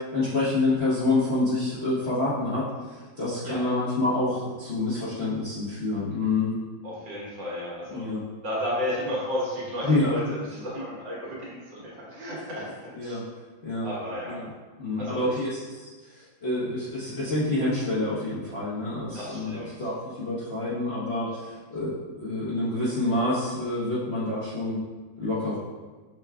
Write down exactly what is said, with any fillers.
entsprechenden Person von sich, äh, verraten hat. Das kann Ja. dann manchmal auch zu Missverständnissen führen. Mhm. Auf jeden Fall, ja. Also, Ja. da da wäre ich immer vorsichtig, Leute Ja. Leute zusammen mit 'm Alkohol kennenzulernen. Ja, ja, Aber ja. ja. Mhm, aber Also okay, es ist äh, es es es senkt die Hemmschwelle auf jeden Fall, ne? Das Also, man darf es da stimmt. auch nicht übertreiben, aber, äh, äh, in 'nem gewissen Maß, äh, wird man da schon lockerer.